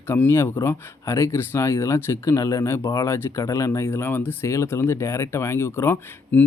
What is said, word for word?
கம்மியாக விற்கிறோம். ஹரே கிருஷ்ணா இதெல்லாம் செக்கு நல்லெண்ணெய், பாலாஜி கடலெண்ணெய் இதெல்லாம் வந்து சேலத்துலேருந்து டேரெக்டாக வாங்கி விற்கிறோம்.